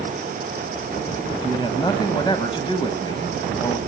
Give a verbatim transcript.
You have nothing whatever to do with me. Oh,